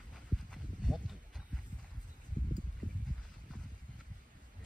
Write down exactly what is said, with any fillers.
もっと